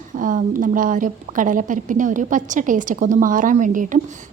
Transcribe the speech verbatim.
നമ്മുടെ ആ ഒരു കടലപ്പരിപ്പിൻ്റെ ഒരു പച്ച ടേസ്റ്റൊക്കെ ഒന്ന് മാറാൻ വേണ്ടിയിട്ടും